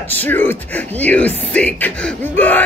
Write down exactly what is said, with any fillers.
Truth, you sick boy!